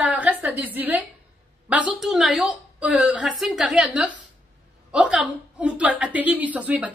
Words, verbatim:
reste à désirer. Bazo tourna yo Racine Carré à neuf. Oka mutu atelier mi sozo